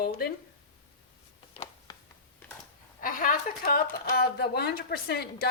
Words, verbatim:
golden. A half a cup of the one hundred percent